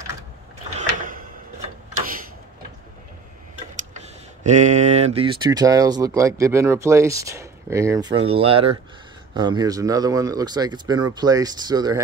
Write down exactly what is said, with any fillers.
And these two tiles look like they've been replaced right here in front of the ladder. Um, here's another one that looks like it's been replaced. So they're